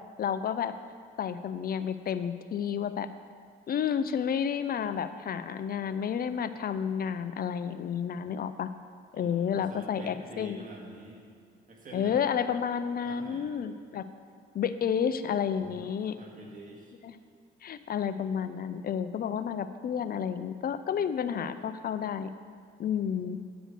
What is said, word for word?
เราก็แบบใส่สำเนียงไปเต็มที่ว่าแบบ อืมฉันไม่ได้มาแบบหางานไม่ได้มาทำงานอะไรอย่างนี้นะนึกออกปะเออเราก็ใส่แอคเซนต์เอออะไรประมาณนั้นแบบบริ i ชอะไรอย่างนี้อะไรประมาณนั้นเออก็บอกว่ามากับเพื่อนอะไรอย่างนี้ก็ก็ไม่มีปัญหาก็เข้าได้อืม